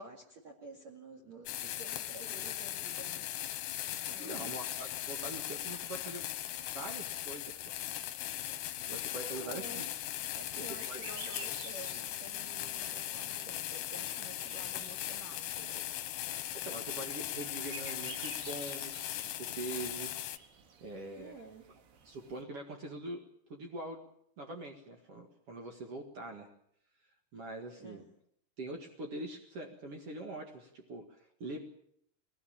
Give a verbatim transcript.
Eu acho que você tá pensando no no sistema brasileiro de vida, né. Não, No se voltar no tempo você vai fazer várias coisas, pô. Você vai fazer várias coisas. eu Você acho que vai não não isso não, isso não não não funciona tanto, eu penso nesse lado emocional, entendeu. então, você pode reviver momentos bons, que você teve, é, É. supondo que vai acontecer tudo, tudo igual novamente, né? Quando quando você voltar, né? Mas assim, Hum. tem outros poderes que se- também seriam ótimos, tipo, ler